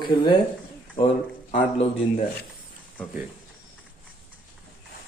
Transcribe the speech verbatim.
खेल रहे और आठ लोग जिंदा है। Okay okay.